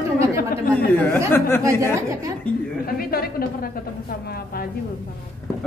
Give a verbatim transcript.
Nggak ada macam-macam kan? Wajar aja kan? Tapi Torik udah pernah ketemu sama Pak Haji belum?